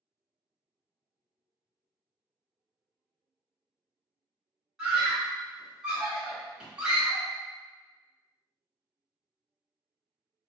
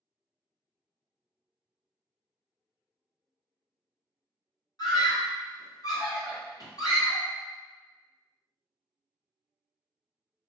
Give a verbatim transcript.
(no speech)